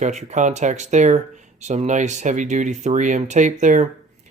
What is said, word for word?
Got your contacts there. Some nice heavy duty three M tape there.